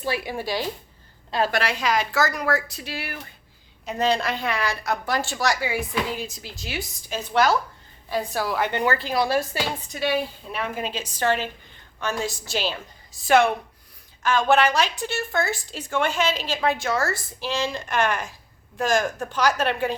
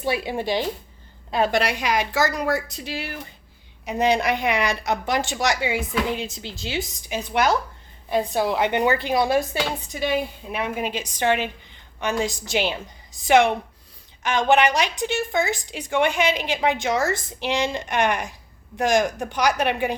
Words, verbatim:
late in the day, uh, but I had garden work to do, and then I had a bunch of blackberries that needed to be juiced as well. And so I've been working on those things today, and now I'm going to get started on this jam. So uh, what I like to do first is go ahead and get my jars in uh, the, the pot that I'm going to